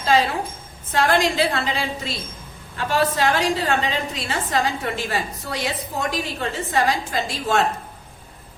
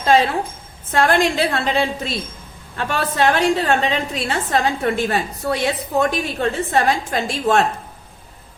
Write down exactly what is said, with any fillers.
seven into one hundred three. About seven into one hundred three na seven twenty-one. So yes, fourteen equal to seven twenty-one.